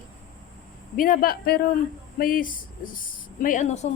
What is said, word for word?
Binaba pero may may ano